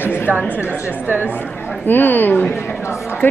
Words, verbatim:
It's done to the sisters. Mmm. Good.